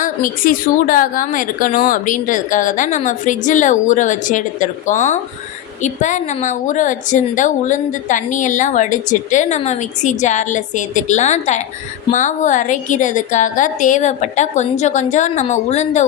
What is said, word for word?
Mixie சூடாகாமல் இருக்கணும் அப்படின்றதுக்காக தான் நம்ம ஃப்ரிட்ஜில் ஊற வச்சு எடுத்திருக்கோம். இப்போ நம்ம ஊற வச்சுருந்த உளுந்து தண்ணியெல்லாம் வடிச்சிட்டு நம்ம மிக்ஸி ஜாரில் சேர்த்துக்கலாம். த மாவு அரைக்கிறதுக்காக தேவைப்பட்டால் கொஞ்சம் கொஞ்சம் நம்ம உளுந்த